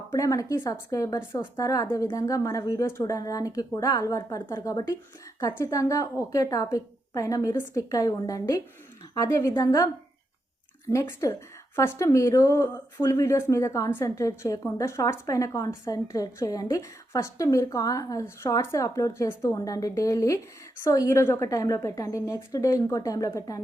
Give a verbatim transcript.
అప్పుడే మనకి సబ్స్క్రైబర్స్ వస్తారు, అదేవిధంగా మన వీడియోస్ చూడడానికి కూడా అలవాటు పడతారు. కాబట్టి ఖచ్చితంగా ఒకే టాపిక్ పైన మీరు స్టిక్ అయి ఉండండి. అదేవిధంగా నెక్స్ట్ ఫస్ట్ మీరు ఫుల్ వీడియోస్ మీద కాన్సన్ట్రేట్ చేయకుండా షార్ట్స్ పైన కాన్సన్ట్రేట్ చేయండి. ఫస్ట్ మీరు కా షార్ట్స్ అప్లోడ్ చేస్తూ ఉండండి డైలీ. సో ఈరోజు ఒక టైంలో పెట్టండి, నెక్స్ట్ డే ఇంకో టైంలో పెట్టండి,